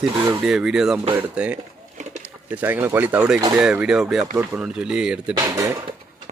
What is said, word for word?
இருக்கக்கூடிய வீடியோ தான் ப்ரோ எடுத்தேன். சாயங்காலம் கோழி தவிடக்கூடிய வீடியோ அப்படியே அப்லோட் பண்ணணும்னு சொல்லி எடுத்துகிட்டு இருக்கேன்.